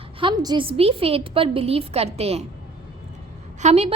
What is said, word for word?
हम जिस भी फेथ पर बिलीव करते हैं, हमें